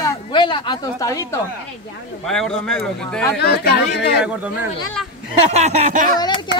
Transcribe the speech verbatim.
Huela a tostadito. Vaya Gordomelo, que usted... A tostadito. Vaya Gordomelo.